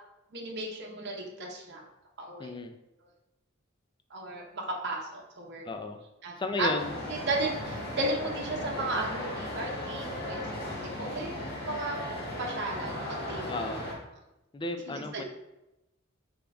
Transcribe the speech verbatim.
Mini-make sure mo na ligtas siya pauwi. Mm. Or makapasok sa work. Oo. At Sa at ngayon dalhin dalhin mo din siya sa mga ano, D-R-T, yung mga pasyalan, Oo. Hindi ano, may